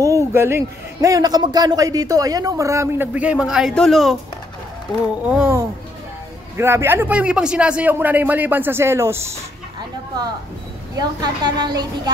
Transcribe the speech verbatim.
Oh, galing. Ngayon, nakamagkano kayo dito? Ayan oh, maraming nagbigay mga idol oh. Oo. Oh, oh. Grabe. Ano pa yung ibang sinasayaw mo na maliban sa selos? Ano po? Yung kanta ng Lady Gaga.